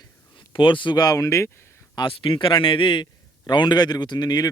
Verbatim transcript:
ఫోర్సుగా ఉండి ఆ స్ప్రింక్లర్ అనేది రౌండ్గా తిరుగుతుంది. నీళ్ళు